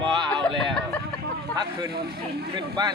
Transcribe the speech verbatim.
พอเอาแล้วถ้าขึ้นขึ้นบ้าน